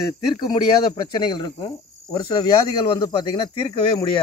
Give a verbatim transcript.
தீர்க்க முடியாத பிரச்சனைகள் இருக்கும். ஒரு சில வியாதிகள் வந்து பார்த்திங்கன்னா தீர்க்கவே முடியாது.